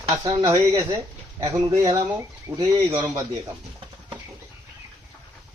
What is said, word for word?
মাছ রান্না হয়ে গেছে, এখন উঠেই হেলামো, উঠেই এই গরম ভাত দিয়ে খাবো।